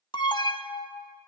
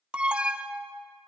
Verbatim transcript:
(no speech)